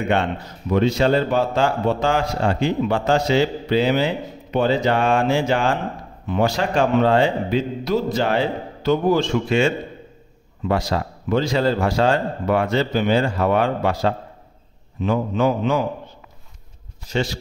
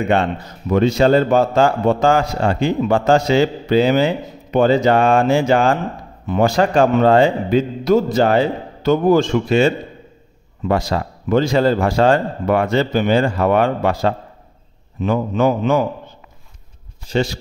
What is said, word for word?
গান বরিশালের বাতাস কি বাতাসে প্রেমে পরে জানে জান মশা কামড়ায় বিদ্যুৎ যায় তবুও সুখের বাসা বরিশালের ভাষায় বাজে প্রেমের হাওয়ার বাসা নো নো নো শেষ